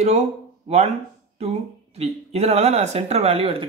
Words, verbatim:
zero one two three இதனால தான் நான் சென்டர் வேல்யூ எடுத்துக்கிட்டேன்.